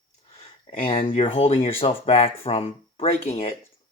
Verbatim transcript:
and you're holding yourself back from breaking it